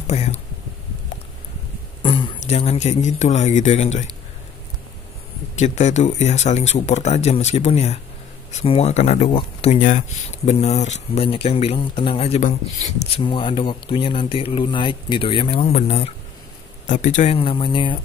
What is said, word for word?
apa ya, jangan kayak gitulah gitu ya kan coy. Kita itu ya saling support aja, meskipun ya semua akan ada waktunya. Bener, banyak yang bilang tenang aja bang, semua ada waktunya nanti lu naik gitu ya, memang benar. Tapi coy, yang namanya